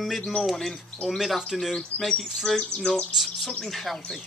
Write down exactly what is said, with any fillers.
Mid-morning or mid-afternoon, make it fruit, nuts, something healthy.